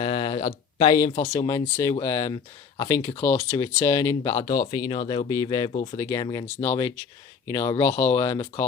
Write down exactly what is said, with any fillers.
Uh, I'd buy in for Silmensu. Um, I think are close to returning, but I don't think, you know, they'll be available for the game against Norwich. You know, Rojo, um, of course,